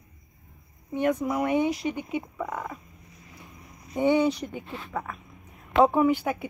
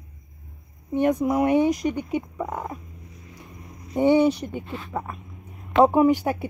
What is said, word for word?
Minhas mãos enchem de quipá. Enche de quipá. Olha como está aqui